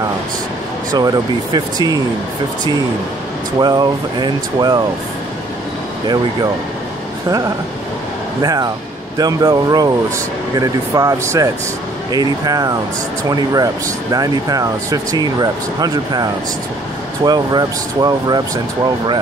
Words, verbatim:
house. So it'll be fifteen, fifteen, twelve, and twelve. There we go. Now, dumbbell rows. We're gonna do five sets, eighty pounds, twenty reps, ninety pounds, fifteen reps, one hundred pounds, twelve reps, twelve reps, and twelve reps.